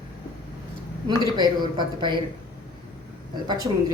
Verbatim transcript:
முந்திரி பயிர் ஒரு பத்து பயிர், அது பச்சை முந்திரி